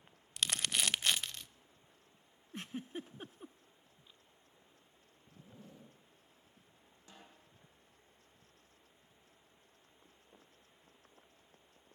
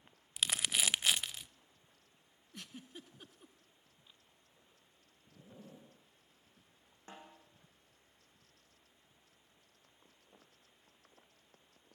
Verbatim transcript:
(no speech)